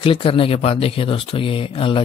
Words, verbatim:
click करने के बाद देखिए दोस्तों ये